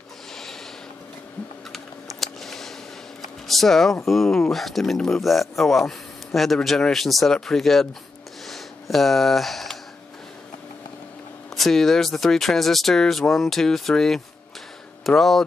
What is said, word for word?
So, ooh, didn't mean to move that. Oh well. I had the regeneration set up pretty good. Uh, see, there's the three transistors. One, two, three. They're all